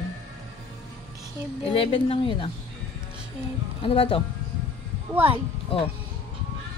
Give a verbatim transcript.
eleven lang yun ah. Ano ba to? one. Oh.